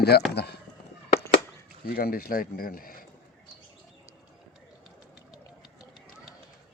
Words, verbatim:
ഇല്ല, ഇതാ ഈ കണ്ടീഷനായിട്ടുണ്ട് അല്ലേ.